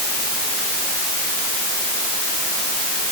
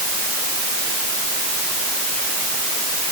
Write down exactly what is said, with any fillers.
(no speech)